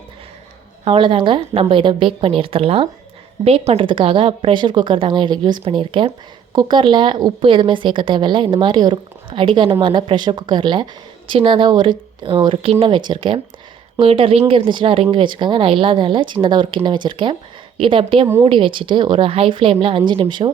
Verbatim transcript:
அவ்வளோதாங்க, நம்ம இதை பேக் பண்ணி எடுத்துடலாம். பேக் பண்ணுறதுக்காக ப்ரெஷர் குக்கர் தாங்க யூஸ் பண்ணியிருக்கேன். குக்கரில் உப்பு எதுவுமே சேர்க்க தேவையில்லை. இந்த மாதிரி ஒரு அடிகனமான ப்ரெஷர் குக்கரில் சின்னதாக ஒரு ஒரு கிண்ணம் வச்சுருக்கேன். உங்கள்கிட்ட ரிங் இருந்துச்சுன்னா ரிங் வச்சுக்கோங்க. நான் இல்லாதனால சின்னதாக ஒரு கிண்ணம் வச்சுருக்கேன். இதை அப்படியே மூடி வச்சுட்டு ஒரு ஹை ஃப்ளேமில் அஞ்சு நிமிஷம்